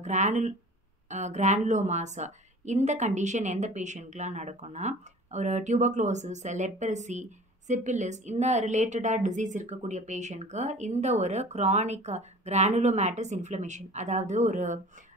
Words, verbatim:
granule கிரானுலோமாஸ் இந்த condition எந்த பேஷண்ட்க்குலாம் நடக்கும்னா, ஒரு டியூபர்குலோசிஸ், லெப்ரசி, சிப்பிலிஸ் இந்த ரிலேட்டடாக டிசீஸ் இருக்கக்கூடிய பேஷண்ட்க்கு இந்த ஒரு க்ரானிக் கிரானுலோமேட்டஸ் இன்ஃப்ளமேஷன், அதாவது ஒரு